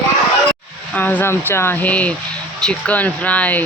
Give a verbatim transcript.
आज आमच्या आहे चिकन फ्राय.